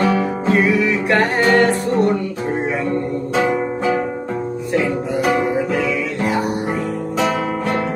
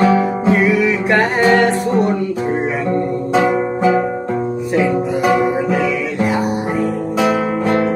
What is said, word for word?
như kẻ xuân thuyền